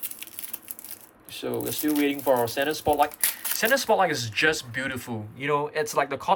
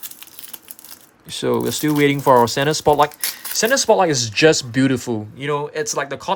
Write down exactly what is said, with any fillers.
So we're still waiting for our center spotlight. Center spotlight is just beautiful. You know, it's like the